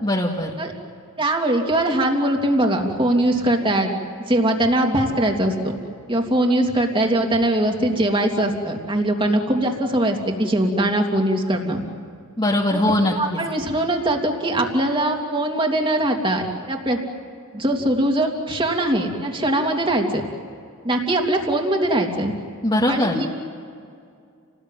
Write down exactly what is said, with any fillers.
बरोबर. तर त्यावेळी किंवा लहान मुलं तुम्ही बघा फोन यूज करतायत, जेव्हा त्यांना अभ्यास करायचा असतो किंवा फोन यूज करतायत जेव्हा त्यांना व्यवस्थित जेवायचं असतं. काही लोकांना खूप जास्त सवय असते, की जेवताना फोन यूज करणं. बरोबर. तर हो, आपण नक्कीच. विसरूनच जातो, की आपल्याला फोनमध्ये न राहता त्या प्र जो सुरू जो क्षण आहे, त्या क्षणामध्ये राहायचंय. ना की आपल्या फोनमध्ये राहायचंय. बरोबर. आणि